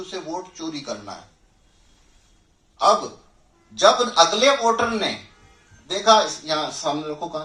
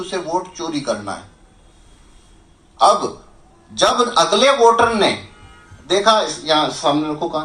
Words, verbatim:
से वोट चोरी करना है। अब जब अगले वोटर ने देखा, यहाँ सामने को